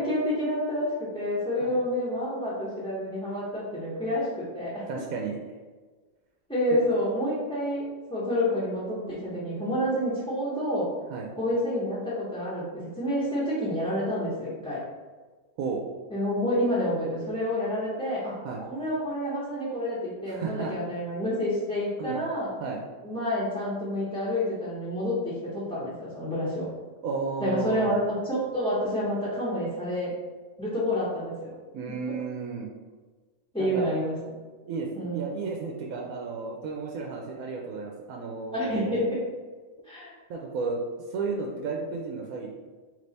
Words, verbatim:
世間的だったらしくて、それをね、まんまと知らずにハマったっていうのが悔しくて。確かに。で、そう、もう一回、そう、トルコに戻ってきた時に友達にちょうど、はい。こういう詐欺にあったことあるって説明してる時にやられたんですよ、一回。ほう。で、覚え、今でも覚えてる。それをやられて、あ、はい。これはこれ、まさにこれって言って、もうなんだっけ当たり前に無視していったうん。ら、はい。前ちゃんと向いて歩いてたのに戻ってきて取ったんですよ、そのブラシを。だからそれは、あ、おー。ちょうど私はまたカモにされるところだったんですよ。うーん。っていうのがあなんか、りました。いいですね。いや、いうん。いですね。っていうか、あの、とても面白い話、ありがとうございます。あはのーい。なんかこう、そういうのって外国人の詐欺